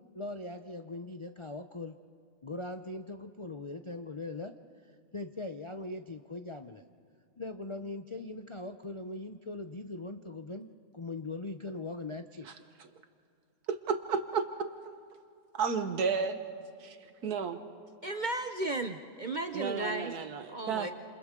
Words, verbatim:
lor ya ke gundi de ka wa kol guran tin to ko pol wer ten go le la le che yang ye ti ko jamle le go no ngin che yin ka wa kol ngo yin cholo di ron to go ben ku mun do lu kan wa na chi I'm dead. No. Imagine, imagine, No, no, no, guys. no, no. Oh Ka my.